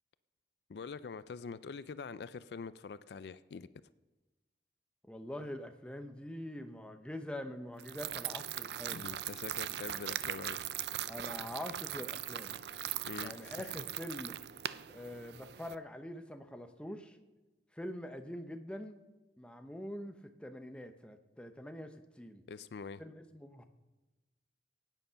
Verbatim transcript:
بقول لك يا معتز، ما تقولي كده عن آخر فيلم اتفرجت عليه، احكي لي كده. والله الافلام دي معجزه من معجزات العصر الحالي. انت شكلك بتحب الافلام أوي. انا عاشق للافلام. امم يعني اخر فيلم أه بتفرج عليه لسه ما خلصتوش. فيلم قديم جدا، معمول في الثمانينات سنه ثمانية وستين. اسمه ايه؟ فيلم اسمه